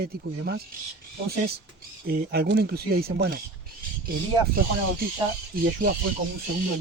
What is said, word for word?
ético y demás. Entonces, eh, algunos inclusive dicen, bueno, Elías fue Juan el Bautista y Yeshua fue como un segundo